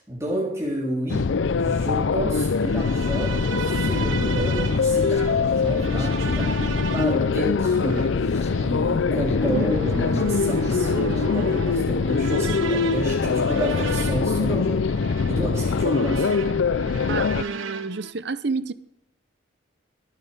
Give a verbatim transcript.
Donc, euh, oui, euh, je pense que l'argent, c'est c'est cet argent-là qui va pas être euh, comme dans sens, dans les choses qui t'empêchent de trouver la personne selon toi, c'est quoi? Je suis assez mythique.